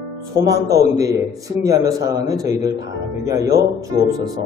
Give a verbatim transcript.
소망 가운데에 승리하며 살아가는 저희들 다 되게 하여 주옵소서.